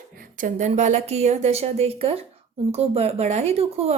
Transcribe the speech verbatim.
चंदन बाला की यह दशा देखकर उनको बड़ा ही दुख हुआ